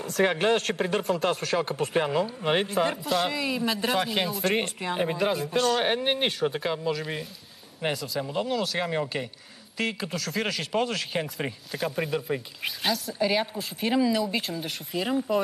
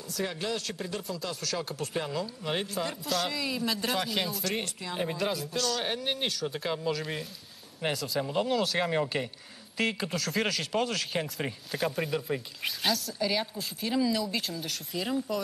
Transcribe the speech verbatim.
Сега, гледаш, че придърпвам тази слушалка постоянно. Нали? Придърпваше и ме дразни много постоянно. Еми, дразните, но е, не, нищо. Така, може би не е съвсем удобно, но сега ми е окей. Ти като шофираш, използваш и хендсфри, така придърпвайки? Аз рядко шофирам, не обичам да шофирам.